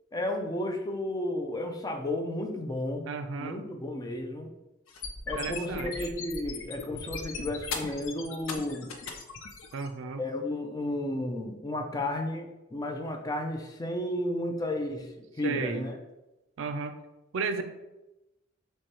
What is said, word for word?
É um gosto, é um sabor muito bom, muito Aham, bom mesmo. É como se você, interessante. ti- é como se você estivesse comendo é, Aham, um- um- uma carne, mas uma carne sem muitas fibras, sei. né? Aham. Por exemplo.